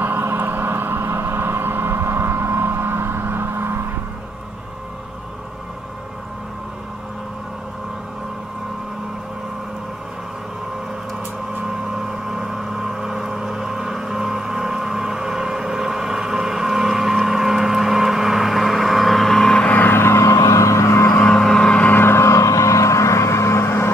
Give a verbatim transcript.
(no speech)